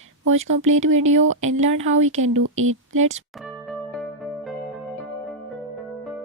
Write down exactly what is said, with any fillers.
Watch complete video and learn how we can do it. Let's